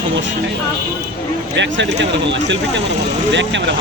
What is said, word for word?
সমস্যা ব্যাক সাইডের ক্যামেরা ভালো না, সেলফি ক্যামেরা ভালো, ব্যাক ক্যামেরা